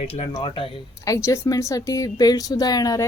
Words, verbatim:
साईडला नॉट आहे. ऍडजस्टमेंट साठी बेल्ट सुद्धा येणार आहे.